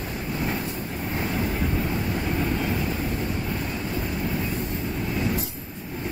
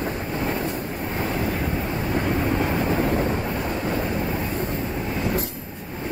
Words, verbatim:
(no speech)